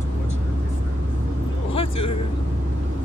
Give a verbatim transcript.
What?